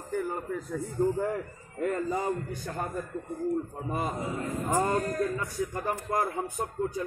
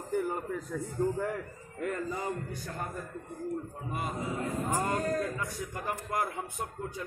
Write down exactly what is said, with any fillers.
लड़ते शहीद हो गए, ऐ अल्लाह उनकी शहादत को कबूल फरमा। आप के नक्श कदम पर हम सबको चल